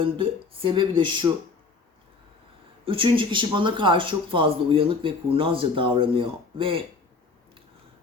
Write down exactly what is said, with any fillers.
döndü. Sebebi de şu. Üçüncü kişi bana karşı çok fazla uyanık ve kurnazca davranıyor. Ve